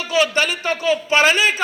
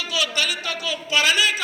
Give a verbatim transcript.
को, दलितों को पढ़ने का